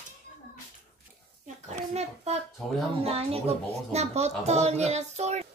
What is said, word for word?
카르멜 팥 저번에 한번 아니고 나 버터 아니라 솔